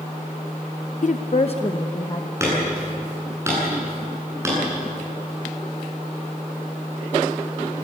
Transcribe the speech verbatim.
He'd have burst with it if he had.